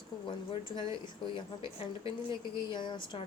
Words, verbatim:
इसको one word जो है इसको यहाँ पे एंड पे नहीं लेके गई या यहाँ स्टार्ट